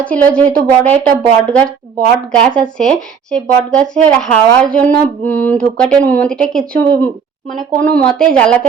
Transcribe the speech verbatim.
ছিল যেহেতু বড় একটা বট গাছ বট গাছ আছে, সেই বট গাছের হাওয়ার জন্য ধূপকাঠি আর মোমবাতিটা কিছু মানে কোনো মতে জ্বালাতে